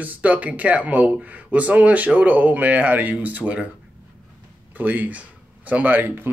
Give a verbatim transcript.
stuck in cat mode. Will someone show the old man how to use Twitter? Please. Somebody, please.